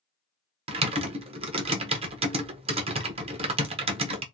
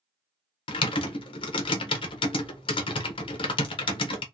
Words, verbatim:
(no speech)